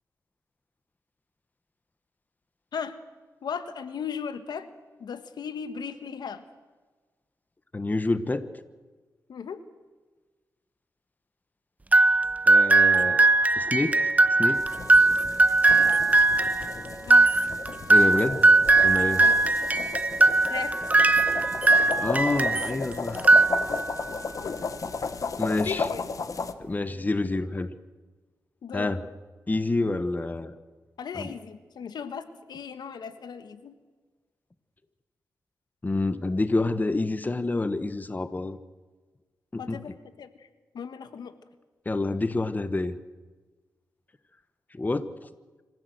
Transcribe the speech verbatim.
Huh. What unusual pet does Phoebe briefly have? Unusual pet. Mhm. آه... سنيك سنيك ايه ده بجد؟ امال ايه؟ اه ايوه صح. ماشي ماشي زيرو زيرو حلو. دور. ها ايزي ولا خلينا ايزي عشان نشوف بس ايه نوع الاسئله الايزي. امم اديكي واحده ايزي سهله ولا ايزي صعبه؟ whatever whatever المهم ناخد نقطه. يلا هديكي واحده هديه. What